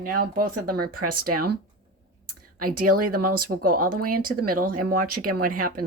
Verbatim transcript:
Now both of them are pressed down. Ideally, the most will go all the way into the middle, and watch again what happens